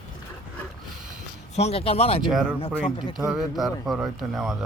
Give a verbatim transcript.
সঙ্গে কার বানাইতে হবে, দিতে হবে, তারপর হয়তো নেওয়া যাবে।